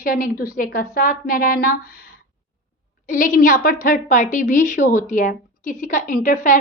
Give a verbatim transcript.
एक दूसरे का साथ में रहना, लेकिन यहाँ पर थर्ड पार्टी भी शो होती है, किसी का इंटरफेयर